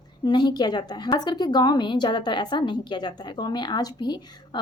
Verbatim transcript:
नहीं किया जाता है। खास करके गाँव में ज़्यादातर ऐसा नहीं किया जाता है। गाँव में आज भी